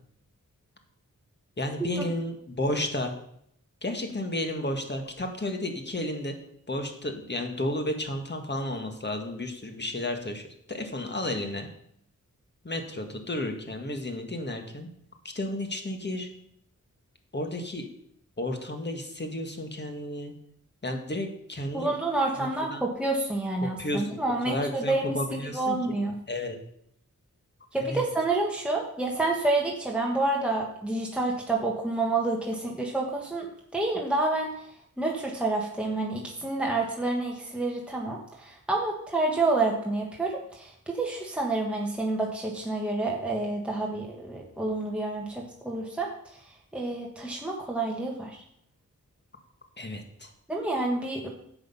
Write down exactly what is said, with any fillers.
Yani bir elin boşta. Gerçekten bir elin boşta. Kitapta öyle değil. İki elinde boşta, yani dolu ve çantan falan olması lazım. Bir sürü bir şeyler taşıyorsun. Telefonu al eline. Metroda dururken, müziğini dinlerken kitabın içine gir. Oradaki ortamda hissediyorsun kendini. Yani direkt kendi Bulunduğun ortamdan ortadan kopuyorsun yani aslında değil mi? kopuyorsun. O O kadar güzel metrodaymışsın gibi kopabiliyorsun ki. olmuyor. Evet, Ya bir de evet. sanırım şu, ya sen söyledikçe ben bu arada dijital kitap okunmamalı, kesinlikle şu okunsun değilim. Daha ben nötr taraftayım. Hani ikisinin de artılarını eksileri tamam. Ama tercih olarak bunu yapıyorum. Bir de şu sanırım hani senin bakış açına göre e, daha bir e, olumlu bir yorum yapacak olursa e, taşıma kolaylığı var. Evet. Değil mi? Yani bir